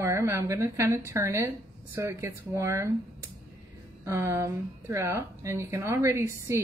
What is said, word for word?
warm. I'm going to kind of turn it so it gets warm um, throughout, and you can already see